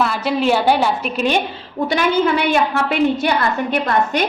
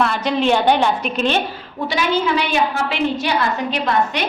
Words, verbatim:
margin लिया था elastic के लिए, उतना ही हमें यहाँ पे नीचे आसन के पास से